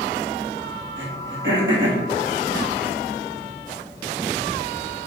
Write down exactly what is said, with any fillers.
(no speech)